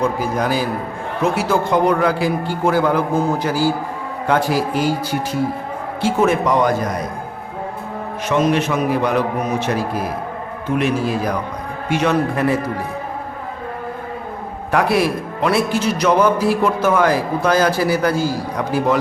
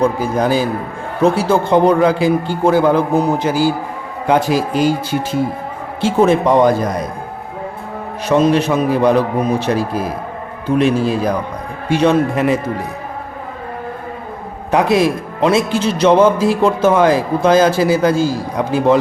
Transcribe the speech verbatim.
সম্পর্কে জানেন, প্রকৃত খবর রাখেন কি করে বালক ব্রহ্মচারীর কাছে এই চিঠি কি করে পাওয়া যায়। সঙ্গে সঙ্গে বালক ব্রহ্মচারীকে তুলে নিয়ে যাওয়া হয়, পিজন ভ্যানে তুলে। তাকে অনেক কিছু জবাবদিহি করতে হয়, কোথায় আছে নেতাজি আপনি বলেন।